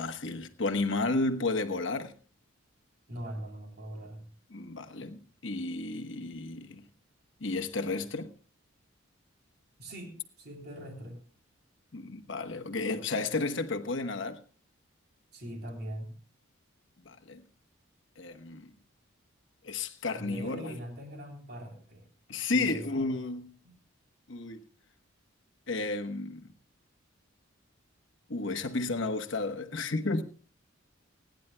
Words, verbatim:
Fácil. ¿Tu animal puede volar? No, no, no puedo volar. Vale. ¿Y, y es terrestre? Sí, sí, es terrestre. Vale. Ok. O sea, es terrestre, pero puede nadar. Sí, también. Vale. Em, ¿es Creo que carnívoro? adivinaste en gran parte. Sí, Sí. uh, uy. Em, uh, esa pista me ha gustado. ¿Eh?